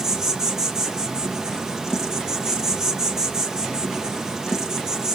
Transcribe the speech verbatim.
(no speech)